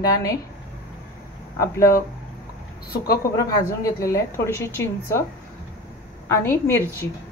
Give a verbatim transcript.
दाणे, आपलं सुकं खोबरं भाजून घेतलेलं आहे, थोडीशी चिंच आणि मिरची.